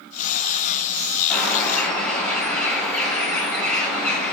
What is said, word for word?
(no speech)